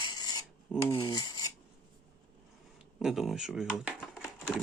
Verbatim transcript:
Не думаю, щоб його